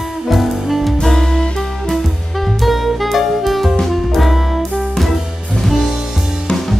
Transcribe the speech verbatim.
(no speech)